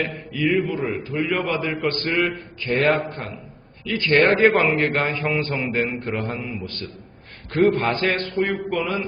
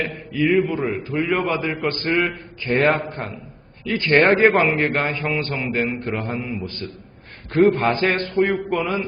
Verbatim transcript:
일부를 돌려받을 것을 계약한 이 계약의 관계가 형성된 그러한 모습, 그 밭의 소유권은